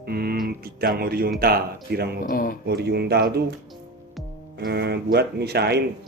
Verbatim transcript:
Hmm, bidang horizontal, bidang oh. horizontal tuh hmm, buat misahin